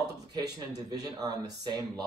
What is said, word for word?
multiplication and division are on the same level.